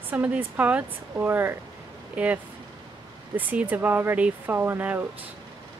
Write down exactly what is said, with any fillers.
some of these pods, or if the seeds have already fallen out.